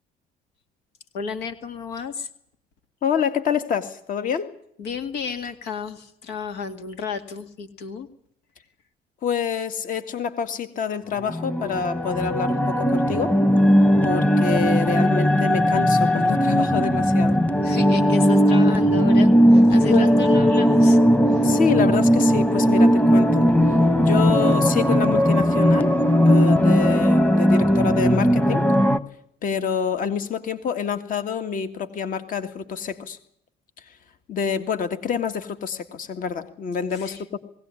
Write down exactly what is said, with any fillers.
Hola, Ner, ¿cómo vas? Hola, ¿qué tal estás? ¿Todo bien? Bien, bien, acá trabajando un rato. ¿Y tú? Pues he hecho una pausita del trabajo para poder hablar un poco contigo, porque realmente me canso cuando trabajo demasiado. ¿En qué estás trabajando ahora? Hace rato no hablamos. Sí, la verdad es que sí. Pues mira, te cuento. Yo sigo en la multinacional eh, de, de directora de marketing, pero al mismo tiempo he lanzado mi propia marca de frutos secos. De, bueno, de cremas de frutos secos, en verdad. Vendemos frutos.